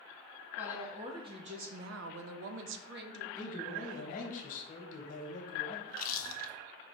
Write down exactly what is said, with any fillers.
I ordered you just now when the woman screamed eagerly and anxiously did they look away.